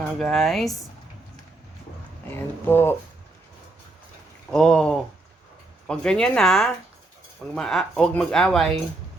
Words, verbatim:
Ah, guys. Ayan po. Oh. Pag ganyan na, huwag mag-away.